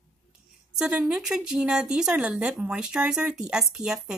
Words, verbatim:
So the Neutrogena, these are the lip moisturizer, the S P F fifty.